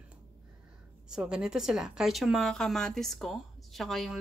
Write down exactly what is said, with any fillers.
So, ganito sila. Kahit yung mga kamatis ko, tsaka yung